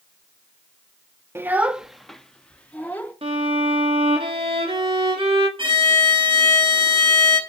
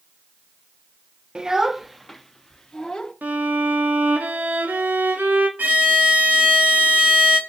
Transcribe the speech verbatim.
Hello?